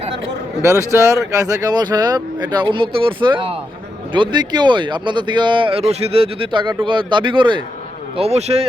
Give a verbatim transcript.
Barrister কায়সা Kamal সাহেব এটা উন্মুক্ত করছে। যদি কেউ আপনাদের থেকে রশিদে যদি টাকা টুকা দাবি করে অবশ্যই